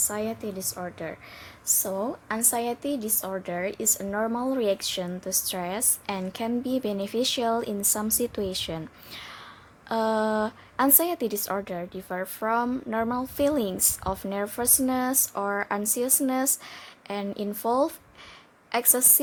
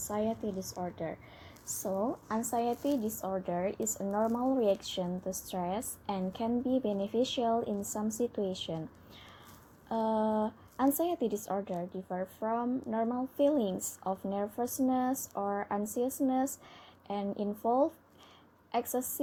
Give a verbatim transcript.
Anxiety disorder. So, anxiety disorder is a normal reaction to stress and can be beneficial in some situations. Uh, anxiety disorder differ from normal feelings of nervousness or anxiousness and involve excessive